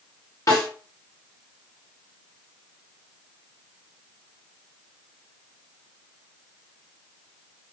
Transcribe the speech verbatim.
(no speech)